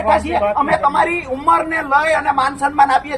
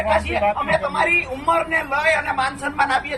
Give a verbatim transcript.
અમે તમારી ઉંમર ને લઈ અને માન સન્માન આપીએ